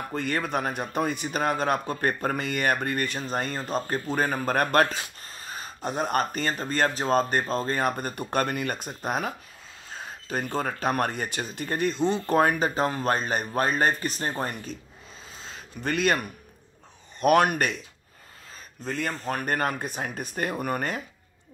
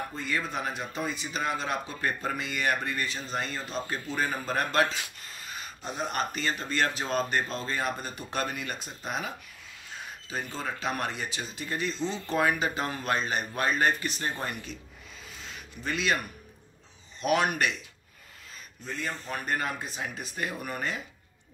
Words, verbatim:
आपको ये बताना चाहता हूँ, इसी तरह अगर आपको पेपर में ये एब्रीवेशंस आई हैं तो आपके पूरे नंबर है, बट अगर आती हैं तभी आप जवाब दे पाओगे, यहाँ पे तो तुक्का भी नहीं लग सकता है ना, तो इनको रट्टा मारिए अच्छे से, ठीक है जी। Who coined the term wild life, wild life किसने कॉइन की? विलियम हॉर्नडे, विलियम हॉर्नडे नाम के साइंटिस्ट थे, उन्होंने